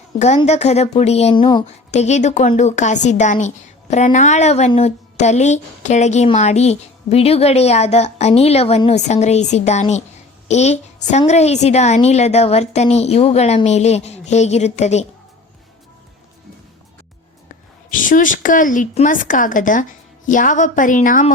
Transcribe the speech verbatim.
ಗಂಧಕದ ಪುಡಿಯನ್ನು ತೆಗೆದುಕೊಂಡು ಕಾಸಿದ್ದಾನೆ. ಪ್ರಾಣಾಳವನ್ನು ತಲೆ ಕೆಳಗೆ ಮಾಡಿ ಬಿಡುಗಡೆಯಾದ ಅನಿಲವನ್ನು ಸಂಗ್ರಹಿಸಿದ್ದಾನೆ. ಎ. ಸಂಗ್ರಹಿಸಿದ ಅನಿಲದ ವರ್ತನೆ ಇವುಗಳ ಮೇಲೆ ಹೇಗಿರುತ್ತದೆ? ಶುಷ್ಕ ಲಿಟ್ಮಸ್ ಕಾಗದ ಯಾವ ಪರಿಣಾಮ